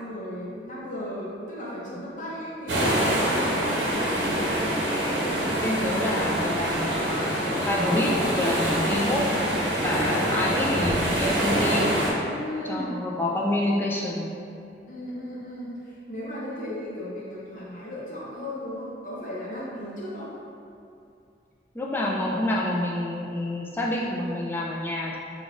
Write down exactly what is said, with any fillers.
rồi năm giờ, tức là phải chấm vân tay ấy. Em nhớ là bài buýt là hai mươi mốt và hai mươi trong có communication. Ừ, ừ, ừ. Nếu mà như thế thì kiểu mình được thoải mái lựa chọn hơn đúng không? Có phải là đăng ký trước không? Lúc nào mà lúc nào mà mình xác định mà mình làm ở nhà